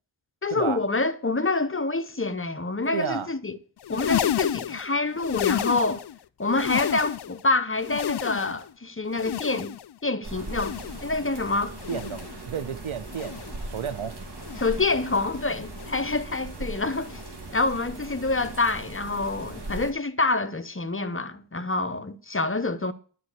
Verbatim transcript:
但是我们我们那个更危险呢，我们那个是自己，啊、我们那是自己开路，然后我们还要带火把，还带那个就是那个电电瓶那种，那个叫什么？电筒，对对电电手电筒。手电筒，对，猜猜对了。然后我们这些都要带，然后反正就是大的走前面嘛，然后小的走中。